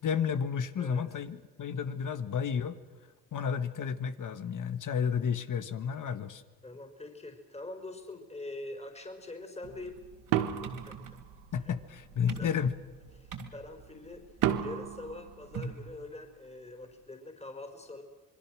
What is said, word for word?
demle buluştuğu zaman çayın, çayın tadını biraz bayıyor. Ona da dikkat etmek lazım yani. Çayda da değişik versiyonlar var dostum. Tamam peki. Tamam dostum. Ee, akşam çayını sendeyim. Beklerim. Karanfilli yarın sabah pazar günü öğlen e, vakitlerinde kahvaltı sonra